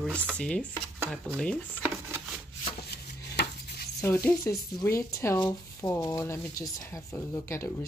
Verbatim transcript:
receive, I believe. So this is retail for, let me just have a look at the